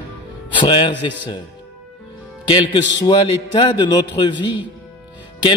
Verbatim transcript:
Frères et sœurs, quel que soit l'état de notre vie,